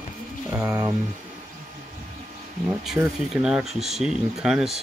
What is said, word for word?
Um, I'm not sure if you can actually see. You can kind of see